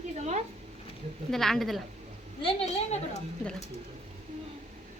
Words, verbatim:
दिला अंडे दिला